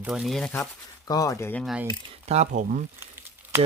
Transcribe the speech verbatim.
ตัวนี้นะครับก็เดี๋ยวยังไงถ้าผม